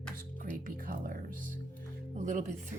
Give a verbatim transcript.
There's grapey colors. A little bit